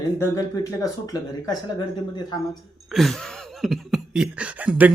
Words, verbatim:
दंगल पिटले का सुटलं घरी, कशाला गर्दीमध्ये थांबायचं. दंग